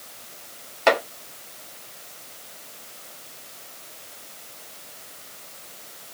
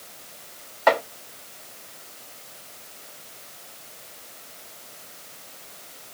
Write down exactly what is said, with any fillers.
(no speech)